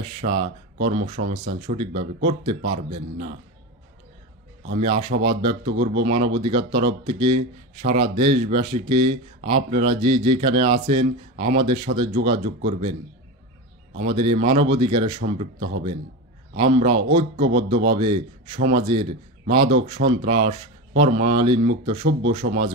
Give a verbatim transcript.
ব্যবসা কর্মসংস্থান সঠিকভাবে করতে পারবেন না। আমি আশাবাদ ব্যক্ত করব মানবাধিকার তরফ থেকে সারা দেশবাসীকে, আপনারা যে যেখানে আছেন আমাদের সাথে যোগাযোগ করবেন, আমাদের এই মানবাধিকারে সম্পৃক্ত হবেন। আমরা ঐক্যবদ্ধভাবে সমাজের মাদক সন্ত্রাস ফরমালিন মুক্ত সভ্য সমাজ